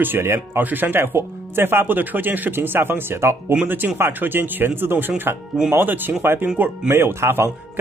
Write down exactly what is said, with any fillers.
是雪莲，而是山寨货。在发布的车间视频下方写道：“我们的净化车间全自动生产，五毛的情怀冰棍没有塌房。”